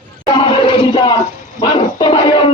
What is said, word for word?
আমাদের অধিকার বাস্তবায়ন